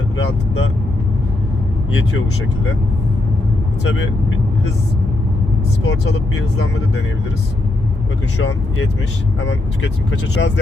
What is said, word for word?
rahatlıkla yetiyor bu şekilde. Tabii bir hız sport alıp bir hızlanma da deneyebiliriz. Bakın şu an yetmiş. Hemen tüketim kaça biraz